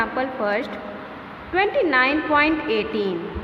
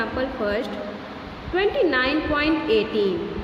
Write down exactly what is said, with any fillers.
Example first, twenty-nine point one eight.